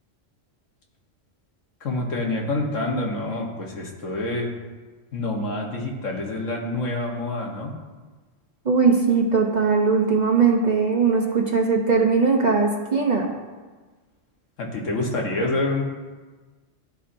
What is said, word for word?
Como te venía contando, ¿no? Pues esto de nómadas digitales es la nueva moda, ¿no? Uy, sí, total. Últimamente uno escucha ese término en cada esquina. ¿A ti te gustaría ser?